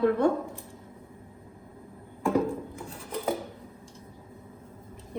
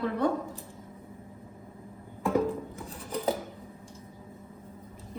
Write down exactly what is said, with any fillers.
করবো।